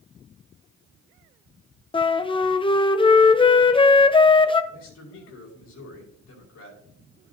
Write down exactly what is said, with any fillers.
Mister Meeker of Missouri, Democrat,